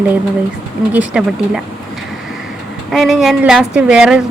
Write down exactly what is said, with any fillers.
ഉണ്ടായിരുന്നു ഗൈസ്, എനിക്കിഷ്ടപ്പെട്ടില്ല. അങ്ങനെ ഞാൻ ലാസ്റ്റ് വേറെ